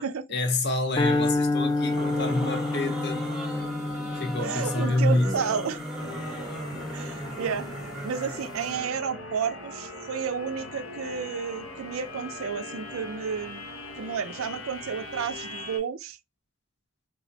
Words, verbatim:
Essa lei, vocês estão aqui a cortar uma peta. Ficou a pensar mesmo nisso. Yeah. Mas assim, em aeroportos foi a única que, que me aconteceu, assim, que me, que me lembro. Já me aconteceu atrasos de voos,